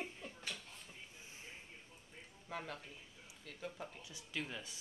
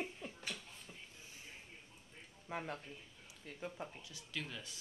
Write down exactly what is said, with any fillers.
My milk, be a good puppy. Just do this.